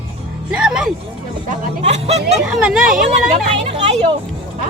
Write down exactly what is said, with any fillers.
Naman. Naman na, eh wala na. Kain na kayo. Ha?